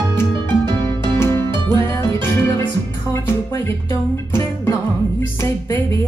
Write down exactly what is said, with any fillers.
Well, your true love has caught you where you don't belong. You say, baby,